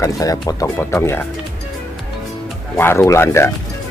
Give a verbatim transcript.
akan saya potong-potong ya. Waru landa.